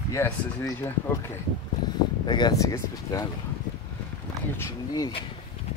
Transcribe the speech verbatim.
Yes, si dice? Ok. Ragazzi, che spettacolo. Gli uccellini.